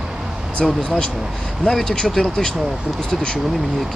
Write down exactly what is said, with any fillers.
Це однозначно. Навіть якщо теоретично припустити, що вони мені